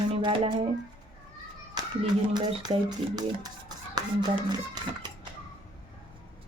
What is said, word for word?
होने वाला है। प्लीज़ यूनिवर्स गाइड कीजिए।